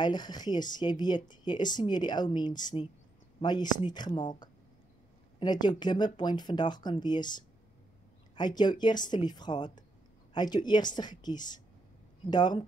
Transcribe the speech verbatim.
Heilige Gees, jy weet, jy is nie meer die ou mens nie, maar jy is nuut gemaak. En dat jou glimmerpoint vandag kan wees. Hy het jou eerste lief gehad, hy het jou eerste gekies, en daarom